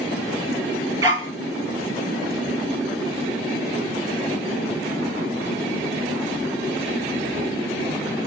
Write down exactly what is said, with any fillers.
(no speech)